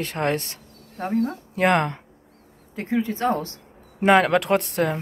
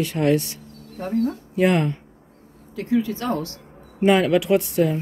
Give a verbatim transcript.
Ich heiß. Darf ich mal? Ja. Der kühlt jetzt aus. Nein, aber trotzdem.